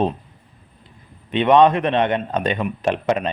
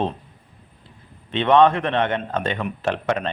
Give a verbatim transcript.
വിവാഹിതനാകാൻ അദ്ദേഹം തൽപരനായി.